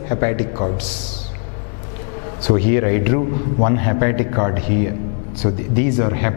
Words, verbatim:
hepatic cords. So here I drew one hepatic cord here. So th these are hepatic